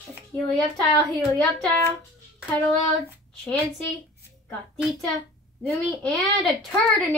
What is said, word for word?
Helioptile, Helioptile, Cuddle, Chansey, Gothita, Zumi, and a Turtonator.